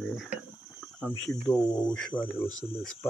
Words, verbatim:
I'm she do o ușoare, o să le spart.